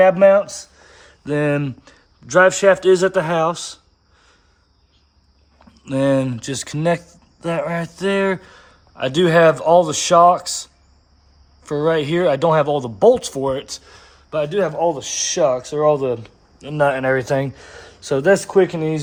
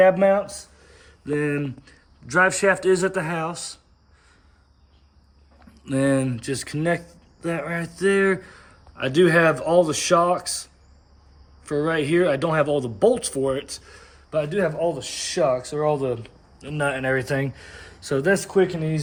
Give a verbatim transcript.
cab mounts. Then drive shaft is at the house. Then just connect that right there. I do have all the shocks for right here. I don't have all the bolts for it, but I do have all the shocks or all the nut and everything. So that's quick and easy.